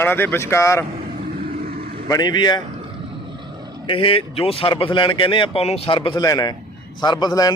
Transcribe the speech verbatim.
ਖਾਣਾ ਦੇ ਵਿਚਕਾਰ ਬਣੀ ਵੀ ਹੈ। ਇਹ ਜੋ ਸਰਵਿਸ ਲਾਈਨ ਕਹਿੰਦੇ ਆਪਾਂ ਉਹਨੂੰ ਸਰਵਿਸ ਲਾਈਨ ਹੈ। Service line